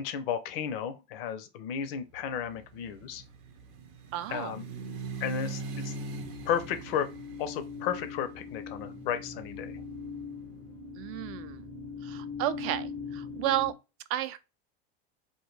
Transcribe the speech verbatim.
ancient volcano. It has amazing panoramic views. Oh. Um, and it's it's perfect for also perfect for a picnic on a bright sunny day. Mm. Okay. Well, I